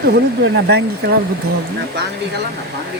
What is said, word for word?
হলুদ না বাঙ্গি কালার বুঝতে হবে না বাঙ্গি কালার না বাঙ্গি